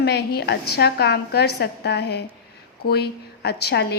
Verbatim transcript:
में ही अच्छा काम कर सकता है। कोई अच्छा ले